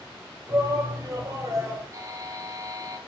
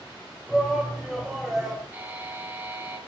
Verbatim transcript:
(no speech)